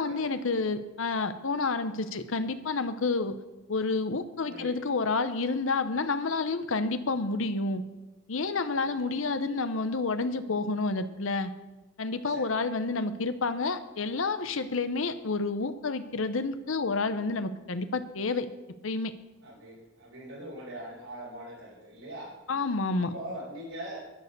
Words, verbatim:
வந்து எனக்கு அ தோண ஆரம்பிச்சுச்சு. கண்டிப்பா நமக்கு ஒரு ஊக்குவிக்கிறதுக்கு ஒரு ஆள் இருந்தா அப்டின்னா, நம்மளாலயும் கண்டிப்பா முடியும். ஏன் நம்மளால முடியாதுன்னு நம்ம வந்து உடைஞ்சு போகணும் அந்த இடத்துல. கண்டிப்பா ஒரு ஆள் வந்து நமக்கு இருப்பாங்க. எல்லா விஷயத்திலயுமே ஒரு ஊக்குவிக்கிறதுக்கு ஒரு ஆள் வந்து நமக்கு கண்டிப்பா தேவை, எப்பயுமே. அப்படி அப்படின்றது உங்களுடைய ஆழமான கருத்து இல்லையா? ஆமாமா. இப்போ நீங்க